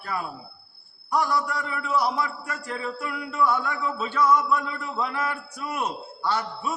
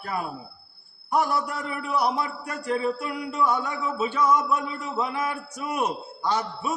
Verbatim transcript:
జ్ఞానము. అలధరుడు అమర్త్య చెరుతుండు అలగు భుజాబలుడు వనర్చు అద్భుత